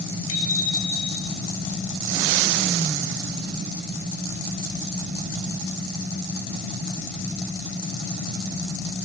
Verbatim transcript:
(no speech)